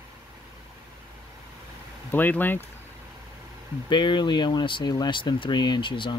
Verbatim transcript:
Blade length, barely, I want to say less than three inches on